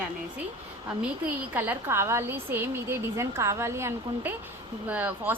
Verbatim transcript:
అనేసి. మీకు ఈ కలర్ కావాలి, సేమ్ ఇదే డిజైన్ కావాలి అనుకుంటే